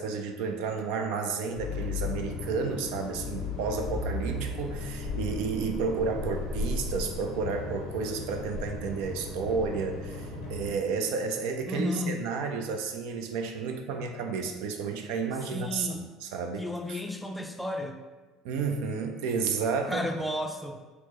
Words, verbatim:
de tu entrar num armazém daqueles americanos, sabe, assim, pós-apocalíptico, e, e, e procurar por pistas, procurar por coisas para tentar entender a história. É, essa, essa, é aqueles uhum. cenários assim, eles mexem muito com a minha cabeça, principalmente com a imaginação, Sim. sabe? E o ambiente conta a história. Uhum, exato. Cara, eu gosto.